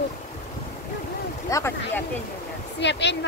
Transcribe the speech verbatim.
แล้วก็เสียบเอ็นเสียบเอ็น